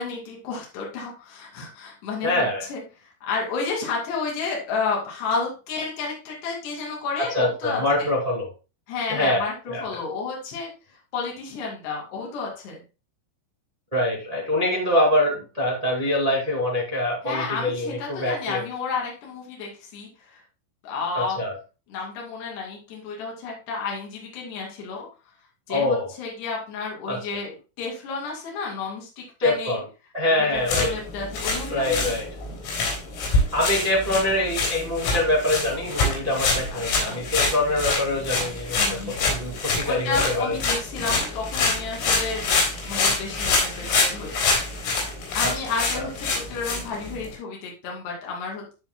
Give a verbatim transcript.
নীতি কতটা মানে হ্যাঁ। হচ্ছে আর ওই যে সাথে ওই যে আ হাল্কের ক্যারেক্টারটা কে যেন করে? আচ্ছা, ও তো আচ্ছা। আছে মার্ক দেখি রাফেলো। হ্যাঁ, হ্যাঁ, হ্যাঁ, মার্ক হ্যাঁ, হ্যাঁ। রুফালো। ও হচ্ছে পলিটিশিয়ানটা। ও তো আছে। Right, right. উনি কিন্তু আবার তা তার রিয়াল লাইফ এ অনেক আ হ্যাঁ, আমি পলিটিক্যালি উনি সেটা খুব তো জানি। অ্যাক্টিভ। আমি ওর আরেকটা মুভি দেখছি। আ আচ্ছা। নামটা মনে নাই। কিন্তু ওইটা হচ্ছে একটা আইনজীবীকে নিয়া ছিল। যে ও! হচ্ছে গিয়ে আপনার ওই যে আচ্ছা। টেফলন আছে না? ননস্টিক প্যানে টেফলন। হ্যাঁ, ওইটা হ্যাঁ, রাইট। তেলে দেওয়া থাকে। ওই মুভিটা রাইট, দেখছেন? রাইট। আমি টেফলনের এই, এই মুভিটার ব্যাপারে জানি। মুভিটা আমার দেখা হয়নি। আমি টেফলনের ব্যাপারেও জানি হুম, জিনিসটা হুম। কতটুকু ক্ষতিকারী ওইটা হতে পারে। আমি দেখছিলাম। তখন আমি আসলে মানে বেশি ইন্টারেস্টেড হই। আমি আগে হচ্ছে প্রচুর এরকম ভারী, ভারী ছবি দেখতাম। বাট আমার হচ